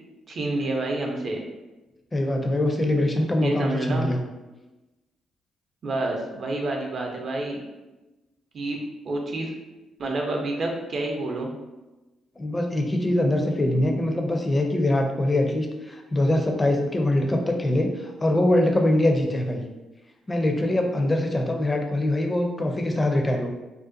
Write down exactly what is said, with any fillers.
छीन लिए भाई हमसे। सही बात है भाई, वो सेलिब्रेशन का ये मौका हमसे समझ लो। छीन लिया। बस वही वाली बात है भाई, कि वो चीज़, मतलब अभी तक क्या ही बोलूं। बस एक ही चीज अंदर से फीलिंग है कि मतलब बस ये है कि विराट कोहली एटलीस्ट दो हज़ार सत्ताईस के वर्ल्ड कप तक खेले और वो वर्ल्ड कप इंडिया जीते भाई। मैं लिटरली अब अंदर से चाहता हूँ विराट कोहली भाई वो ट्रॉफी के साथ रिटायर हो।